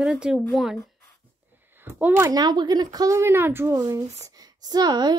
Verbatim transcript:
I'm gonna do one. Alright, now we're gonna color in our drawings. So